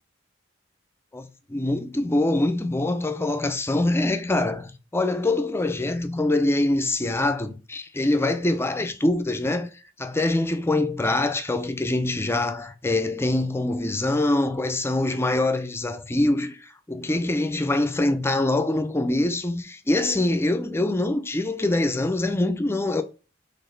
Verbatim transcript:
Ó, muito boa, muito boa a tua colocação. É, cara, olha, todo projeto, quando ele é iniciado, ele vai ter várias dúvidas, né? Até a gente pôr em prática o que que a gente já é, tem como visão, quais são os maiores desafios, o que que a gente vai enfrentar logo no começo. E assim, eu, eu não digo que dez anos é muito, não.